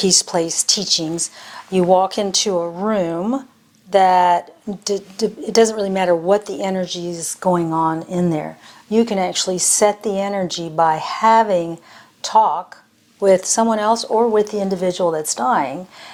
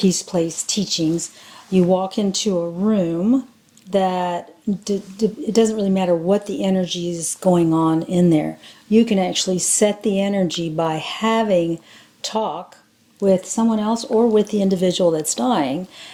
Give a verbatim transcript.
Peace Place teachings. You walk into a room that d d it doesn't really matter what the energy is going on in there. You can actually set the energy by having talk with someone else or with the individual that's dying,